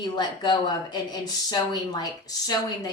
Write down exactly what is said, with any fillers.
let go of, and, and showing like showing that